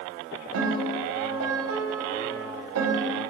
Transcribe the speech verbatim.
(no speech)